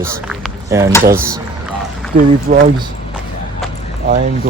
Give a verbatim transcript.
and does daily vlogs. I am going